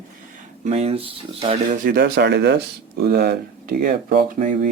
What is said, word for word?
Means साढ़े दस इधर साढ़े दस उधर, ठीक है। अप्रॉक्स में भी